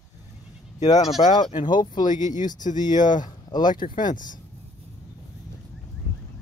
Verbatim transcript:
get out and about, and hopefully get used to the uh, electric fence.